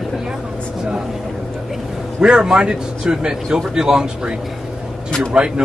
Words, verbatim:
We are minded to admit Gilbert de Longspre to your right